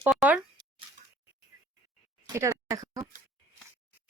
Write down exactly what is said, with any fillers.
পর এটা দেখো